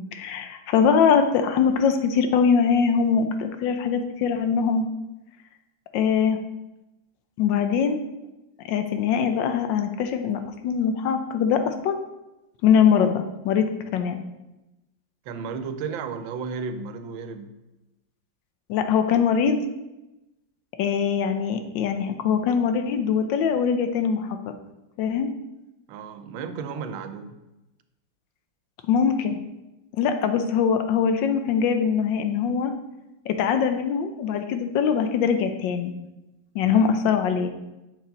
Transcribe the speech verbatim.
فبقى ت عامل قصص كتير أوي معاهم واكت اكتشف حاجات كتيرة عنّهم. آآ وبعدين آآ في النهاية بقى هنكتشف إن أصلًا المحقق ده أصلًا من المرضى، مريض كمان. كان مريض وطلع والّا هو هرب، مريض وهرب؟ لأ هو كان مريض آآ يعني يعني هو كان مريض وطلع ورجع تاني محقق، فاهم؟ آه، ما يمكن هم اللي عادوه. ممكن. لأ بُص هو هو الفيلم كان جايب النها إن هو اتعدى منهم وبعد كده طلع وبعد كده رجع تاني، يعني هم أثّروا عليه.